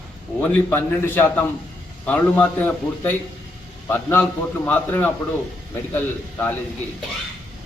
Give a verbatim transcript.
only పన్నెండు శాతం పనులు మాత్రమే పూర్తయి పద్నాలుగు కోట్లు మాత్రమే అప్పుడు మెడికల్ కాలేజీకి